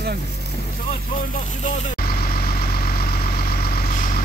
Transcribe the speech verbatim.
شغال شغال